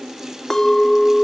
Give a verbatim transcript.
(no speech)